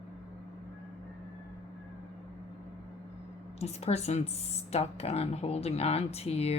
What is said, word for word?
This person's stuck on holding on to you.